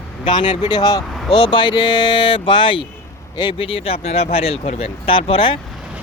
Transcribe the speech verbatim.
গানের ভিডিও ও বাইরে ভাই এই ভিডিওটা আপনারা ভাইরাল করবেন, তারপরে